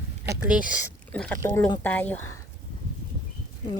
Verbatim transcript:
at least nakatulong tayo.